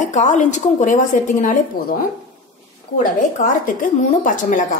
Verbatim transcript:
கால் இன்ச்சுக்கும் குறைவா சேர்த்தீங்கனாலே போதும். கூடவே காரத்துக்கு மூணு பச்சை மிளகாய்.